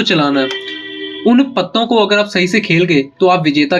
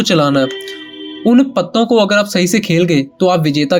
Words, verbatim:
चलाना है। उन पत्तों को अगर आप सही से खेल गए तो आप विजेता